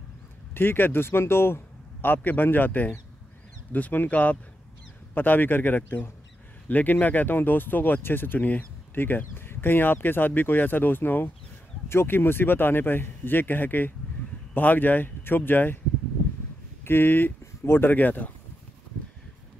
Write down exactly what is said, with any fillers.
ठीक है, दुश्मन तो आपके बन जाते हैं, दुश्मन का आप पता भी करके रखते हो, लेकिन मैं कहता हूँ दोस्तों को अच्छे से चुनिए। ठीक है, कहीं आपके साथ भी कोई ऐसा दोस्त ना हो जो कि मुसीबत आने पर ये कह के भाग जाए, छुप जाए कि वो डर गया था।